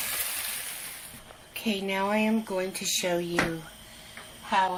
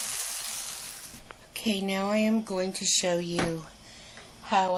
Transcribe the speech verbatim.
Okay, now I am going to show you how